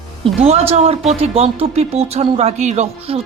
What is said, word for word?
গোয়া যাওয়ার পথে গন্তব্যে পৌঁছানোর আগেই রহস্য